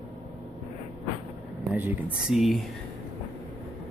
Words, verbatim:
As you can see,